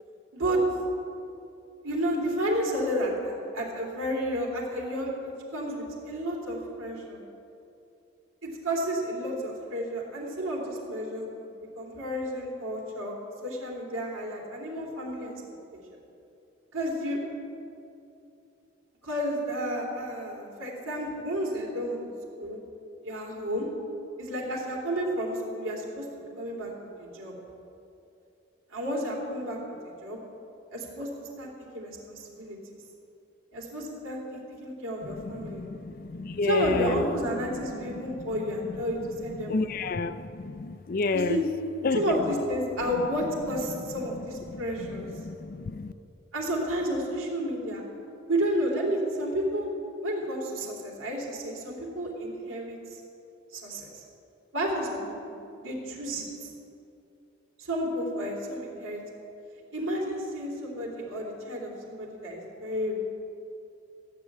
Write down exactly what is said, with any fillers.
But you know, the finding salary at, at a very young, at a young age comes with a lot of pressure. It causes a lot of pressure, and some of this pressure could be comparison culture, social media highlights, and even family expectation. Because you, because uh, uh, for example, once you're done with school, you're home. It's like as you're coming from school, you're supposed to be coming back with a job. And once you're coming back with a job, you're supposed to start taking responsibilities. You're supposed to start ta- taking care of your family. Some of your uncles and aunties will even call you and tell you to send them money. Yeah. You Yes. see, some of these things are what cause some of these pressures. And sometimes on social media, we don't know. Let me some people when it comes to success, I used to say some people inherit success. But for some people, they choose it. Some go for it, some inherit it. Imagine seeing somebody or the child of somebody that is very